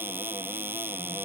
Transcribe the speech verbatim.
(no speech)